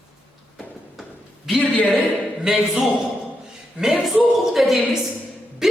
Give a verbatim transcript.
Bir diğeri mevzu hukuk. Mevzu hukuk dediğimiz